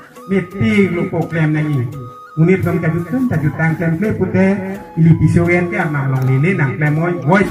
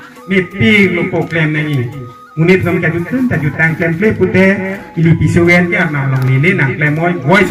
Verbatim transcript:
Mepi lo problem ni. Unit dalam kajutan, kajutan klaim klaim putih, ili pisau yang dia nak lawan ini nak klaim voice